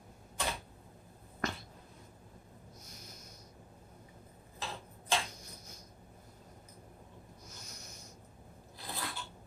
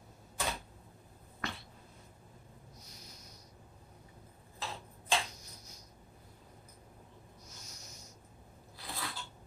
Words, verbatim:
(no speech)